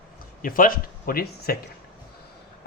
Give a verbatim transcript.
ये फर्स्ट और ये सेकंड।